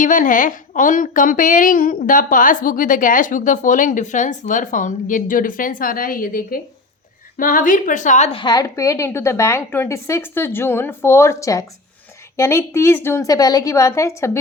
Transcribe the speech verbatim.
Given है on comparing the passbook with the cash book the following difference were found. ये जो difference आ रहा है ये देखें। Mahavir Prasad had paid into the bank twenty six June four checks, यानी तीस जून से पहले की बात है, छब्बीस